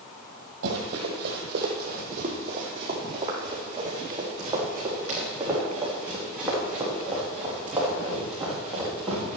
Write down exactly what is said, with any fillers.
(no speech)